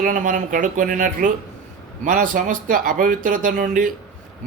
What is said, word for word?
మనం కడుక్కొనినట్లు మన సమస్త అపవిత్రత నుండి